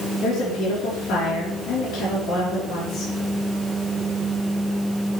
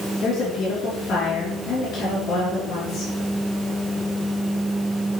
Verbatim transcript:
There was a beautiful fire, and the kettle boiled at once.